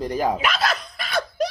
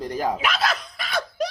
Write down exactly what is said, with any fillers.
Böyle ya.